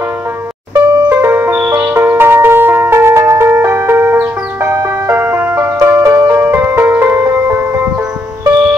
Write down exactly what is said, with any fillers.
(no speech)